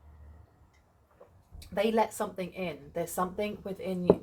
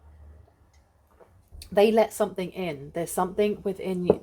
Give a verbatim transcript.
they let something in. There's something within you,